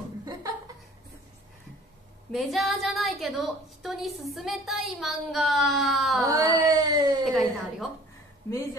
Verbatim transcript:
メジャーじゃないけど人に勧めたい漫画って書いてあるよ。メジャー